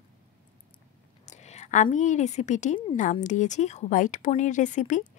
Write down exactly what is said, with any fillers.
আমি এই রেসিপিটির নাম দিয়েছি হোয়াইট পনির রেসিপি।